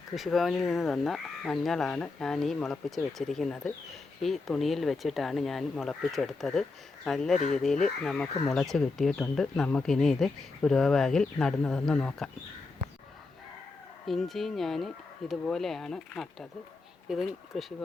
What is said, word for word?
കൃഷിഭവനിൽ നിന്ന് തന്ന മഞ്ഞളാണ് ഞാൻ ഈ മുളപ്പിച്ച് വെച്ചിരിക്കുന്നത്. ഈ തുണിയിൽ വെച്ചിട്ടാണ് ഞാൻ മുളപ്പിച്ചെടുത്തത്. നല്ല രീതിയിൽ നമുക്ക് മുളച്ച് കിട്ടിയിട്ടുണ്ട്. നമുക്കിനി ഇത് ഗ്രോ ബാഗിൽ നടുന്നതെന്ന് നോക്കാം. ഇഞ്ചി ഞാൻ ഇതുപോലെയാണ് നട്ടത്. ഇത് കൃഷി